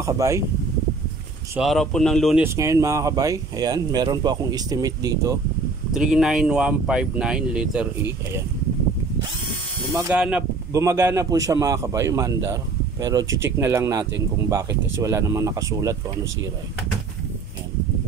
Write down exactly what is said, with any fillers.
kabay. So araw po ng Lunes ngayon mga kabay. Ayan, meron po akong estimate dito. three nine one five nine letter A. Ayan. Gumagana, gumagana po siya mga kabay, umandar. Pero check na lang natin kung bakit, kasi wala namang nakasulat kung ano sira.